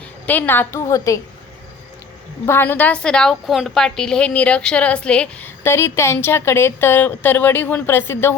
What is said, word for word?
ते नातू होते. भानुदासराव खोंड पाटील हे निरक्षर असले तरी त्यांच्याकडे तर तरवडीहून प्रसिद्ध